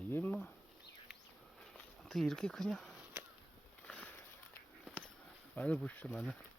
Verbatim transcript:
임마 어떻게 이렇게 크냐? 마늘 보십시오, 마늘.